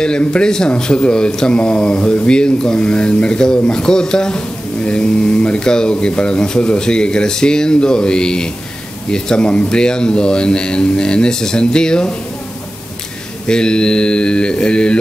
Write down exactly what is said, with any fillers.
En la empresa nosotros estamos bien con el mercado de mascotas, un mercado que para nosotros sigue creciendo y, y estamos ampliando en, en, en ese sentido. El, el,